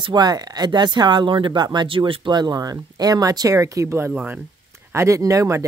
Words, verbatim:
That's why, that's how I learned about my Jewish bloodline and my Cherokee bloodline. I didn't know my dad.